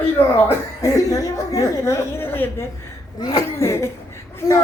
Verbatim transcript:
Ay, no.